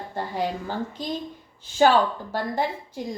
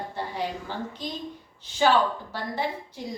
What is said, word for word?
है monkey shout, बंदर चिल्ला